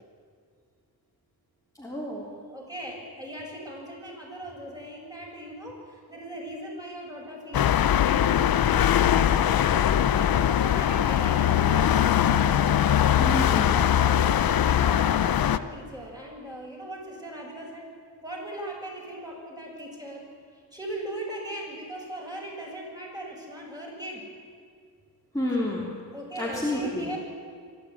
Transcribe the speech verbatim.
Oh, okay. Uh, Yeah, she counted my mother also, saying that, you know, there is a reason why your daughter feels teacher. And uh, you know what Sister Radhika said? What will happen if you talk to that teacher? She will do it again because for her it doesn't matter. It's not her kid. Hmm. Okay, she Absolutely. even